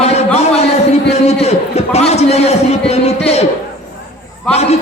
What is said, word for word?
गाँव वाले सिर्फ प्रेमी थे, पांच नैया सिर्फ प्रेमी थे, बाकी